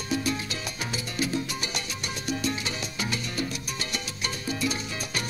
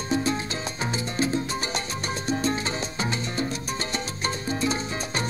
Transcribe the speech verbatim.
(no speech)